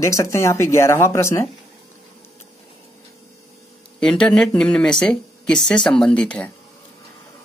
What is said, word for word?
देख सकते हैं यहाँ पे ग्यारहवां प्रश्न है, इंटरनेट निम्न में से किससे संबंधित है?